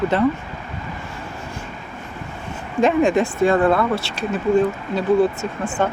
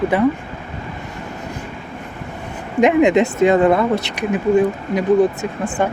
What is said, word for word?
Куди? Де-не-де стояли лавочки, не було, не було цих насад.